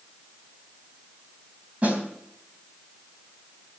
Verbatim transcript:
(no speech)